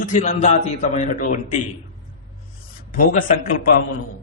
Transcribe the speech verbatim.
నందాతీతమైనటువంటి భోగ సంకల్పమును